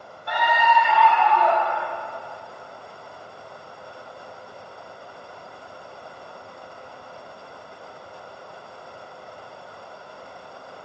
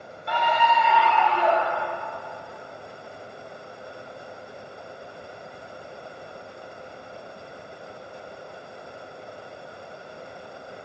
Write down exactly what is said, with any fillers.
(no speech)